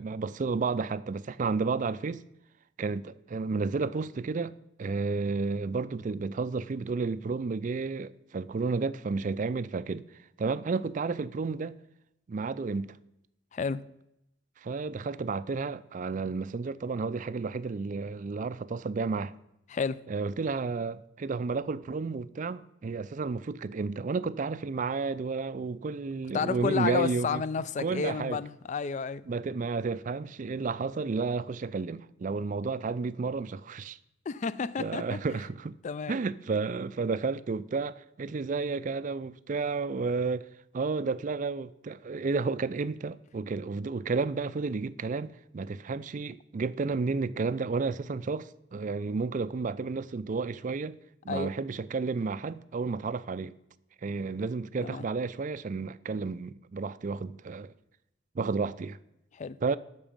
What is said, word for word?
بصينا لبعض حتى، بس احنا عند بعض على الفيس. كانت منزله بوست كده، آه برضو بت- بتهزر فيه، بتقول البروم جه فالكورونا جت فمش هيتعمل فكده. تمام، انا كنت عارف البروم ده ميعاده امتى. حلو. فدخلت بعت لها على الماسنجر، طبعا هو دي الحاجه الوحيده اللي اللي اعرف اتواصل بيها معاها. حلو. آه، قلت لها ايه ده، هم لغوا البروم وبتاع، هي اساسا المفروض كانت امتى، وانا كنت عارف الميعاد و- وكل كنت عارف كل ومين حاجة جاي بس عامل نفسك وكل ايه من حاجه. بنها. ايوه ايوه. ما ت- ما تفهمش ايه اللي حصل، لا اخش اكلمها، لو الموضوع اتعاد مية مره مش هخش. ف... تمام. ف... فدخلت وبتاع، قلت لي ازيك هذا وبتاع و... اه ده اتلغى وبتاع، ايه ده هو كان امتى وكده، وفض- والكلام بقى فضل يجيب كلام، ما تفهمش جبت انا منين الكلام ده، وانا اساسا شخص يعني ممكن اكون بعتبر نفسي انطوائي شويه، ما ايوه. بحبش اتكلم مع حد اول ما اتعرف عليه. يعني لازم كده تاخد تمام. عليا شويه عشان اتكلم براحتي، واخد واخد راحتي يعني. حلو.